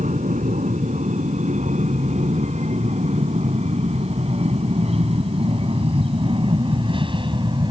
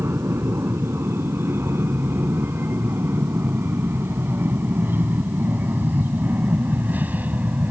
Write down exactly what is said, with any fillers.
(no speech)